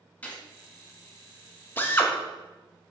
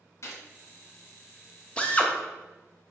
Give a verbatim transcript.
(no speech)